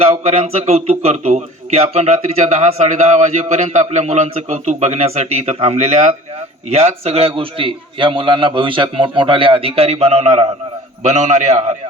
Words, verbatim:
गावकऱ्यांचं कौतुक करतो की आपण रात्रीच्या दहा साडे दहा वाजेपर्यंत आपल्या मुलांचं कौतुक बघण्यासाठी इथं थांबलेले आहात। ह्याच सगळ्या गोष्टी या मुलांना भविष्यात मोठमोठाले अधिकारी बनवणार आहात बनवणारे आहात।